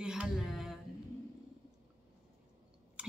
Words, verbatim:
هال